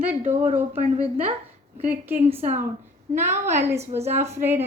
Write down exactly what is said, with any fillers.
The door opened with the creaking sound. Now Alice was afraid